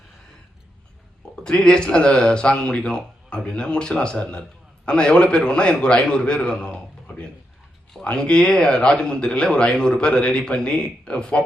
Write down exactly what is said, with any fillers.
Three டேஸில் அந்த song முடிக்கணும் அப்படின்னு. முடிச்சிடலாம் சார்னார். ஆனால் எவ்வளோ பேர் வேணும்னா எனக்கு ஒரு ஐநூறு பேர் வேணும் அப்படின்னு. அங்கேயே ராஜமுந்திரியில் ஒரு ஐநூறு பேர் ரெடி பண்ணி